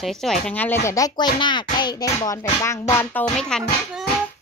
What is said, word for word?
สวยๆทั้งนั้นเลยเดี๋ยวได้กล้วยนาคได้ได้บอลไปบ้างบอลโตไม่ทัน